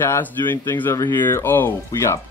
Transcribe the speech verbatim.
Cass doing things over here. Oh, we got